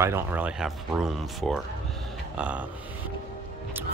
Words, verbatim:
I don't really have room for um,